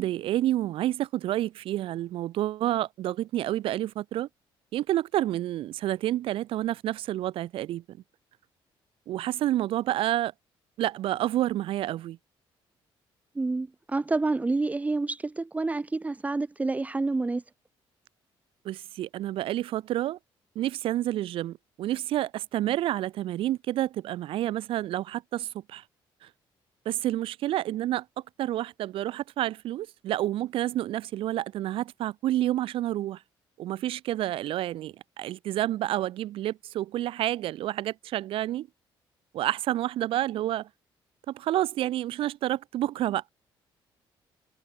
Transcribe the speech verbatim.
مضايقاني وعايزة آخُد رأيِك فيها، الموضوع ضاغطني أوي بقى لي فترة، يمكن أكتر من سنتين، تلاتة وأنا في نفس الوضع تقريبًا، وحاسة إن الموضوع بقى لأ، بقى أفور معايا أوي. إمم، آه طبعًا قولي لي إيه هي مشكلتِك وأنا أكيد هاساعدِك تلاقي حل مناسب. بُصّي، أنا بقى لي فترة نِفْسي أنزل الgym ونِفْسي أستمر على تمارين كده تبقى معايا مثلًا لو حتى الصبح، بس المشكلة إن أنا أكتر واحدة باروح أدفع الفلوس، لأ وممكن أزنُق نَفْسي اللي هو لأ، ده أنا هادفع كل يوم عشان أروح، وما فيش كده اللي هو يعني التزام بقى وأجيب لبس وكل حاجة، اللي هو حاجات تشجّعني، وأحسن واحدة بقى اللي هو طَب خلاص يعني مش أنا اشتركت بُكرة بقى.